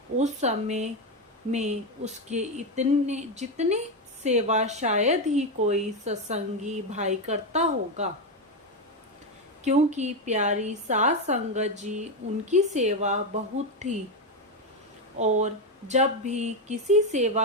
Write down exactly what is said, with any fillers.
उस समय में उसके इतने जितने सेवा शायद ही कोई सत्संगी भाई करता होगा, क्योंकि प्यारी साध संगत जी उनकी सेवा बहुत थी। और जब भी किसी सेवा